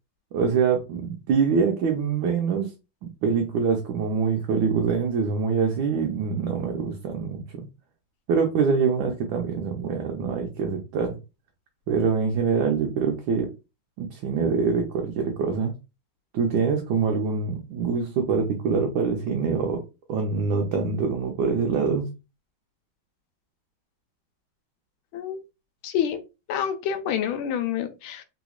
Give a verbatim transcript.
O sea, diría que menos películas como muy hollywoodenses o muy así, no me gustan mucho. Pero pues hay unas que también son buenas, ¿no? Hay que aceptar. Pero en general yo creo que cine de, de cualquier cosa. ¿Tú tienes como algún gusto particular para el cine o, o no tanto como por ese lado? Mm, sí, aunque bueno, no me...